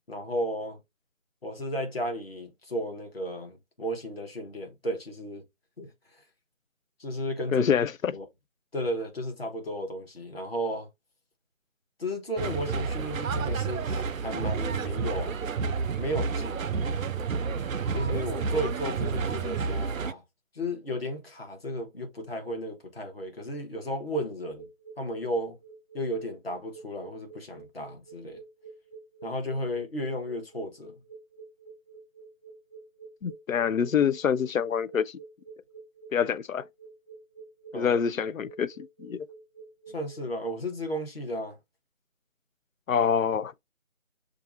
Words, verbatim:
然后我是在家里做那个模型的训练，对，其实就是跟跟现在对对对，就是差不多的东西。然后就是做那个模型训练，就是还蛮没有没有劲，所以我做一做就是觉得说，就是有点卡，这个又不太会，那个不太会。可是有时候问人，他们又又有点答不出来，或是不想答之类的，然后就会越用越挫折。当然，这是算是相关科系，不要讲出来，这算是相关科系毕业。算是吧，我是资工系的啊。哦，